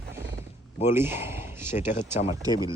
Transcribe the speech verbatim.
বলি সেটা হচ্ছে আমার টেবিল।